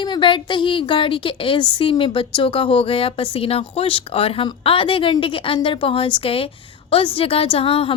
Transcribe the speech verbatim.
में बैठते ही गाड़ी के एसी में बच्चों का हो गया पसीना खुश्क और हम आधे घंटे के अंदर पहुंच गए उस जगह जहां हम